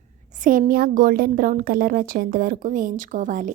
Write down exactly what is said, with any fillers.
సేమియా golden brown colour వచ్చేంత వరకు వేయించుకోవాలి.